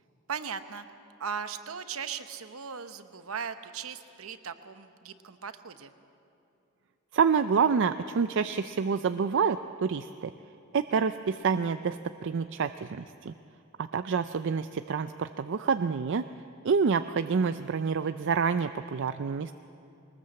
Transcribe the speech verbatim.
Понятно. А что чаще всего забывают учесть при таком гибком подходе? Самое главное, о чем чаще всего забывают туристы, это расписание достопримечательностей, а также особенности транспорта в выходные и необходимость бронировать заранее популярные места.